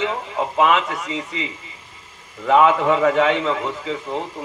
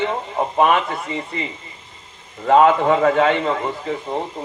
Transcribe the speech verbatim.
और पांच सीसी रात भर रजाई में घुस के सो तुम